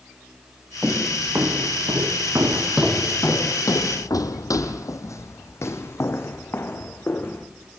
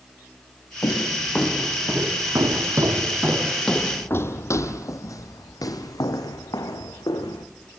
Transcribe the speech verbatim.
(no speech)